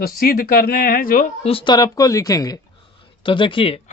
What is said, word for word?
तो सिद्ध करने हैं जो उस तरफ को लिखेंगे। तो देखिए